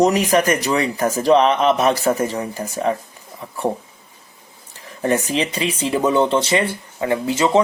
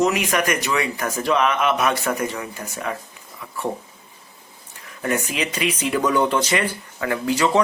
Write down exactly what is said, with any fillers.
કોની સાથે જોઈન્ટ થશે, જો આ આ ભાગ સાથે જોઈન્ટ થશે આ આખો, એટલે C H three C double O તો છે જ, અને બીજો કોણ